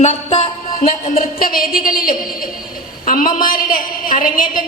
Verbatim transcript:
നൃത്ത നൃത്തവേദികളിലും അമ്മമാരുടെ അരങ്ങേറ്റം